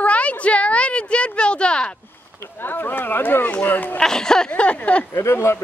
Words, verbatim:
Right, Jared, it did build up. That's right, I knew it would. It didn't let me.